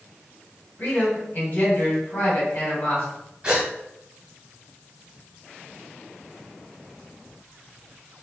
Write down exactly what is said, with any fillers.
Freedom engenders private animosity.